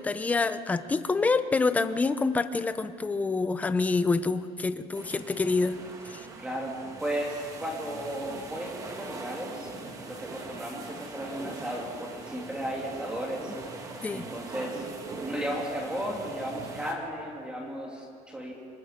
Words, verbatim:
gustaría a ti comer, pero también compartirla con tus amigos y tu, que, tu gente querida? Claro, pues cuando voy a estos lugares, lo que acostumbramos es hacer un asado, porque siempre hay asadores. Sí. Entonces, nos llevamos carbón, nos llevamos carne, nos llevamos chorizo.